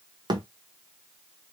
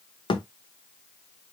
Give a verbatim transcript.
(no speech)